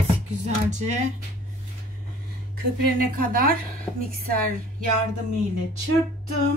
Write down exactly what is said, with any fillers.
güzelce köpürene kadar mikser yardımıyla çırptım.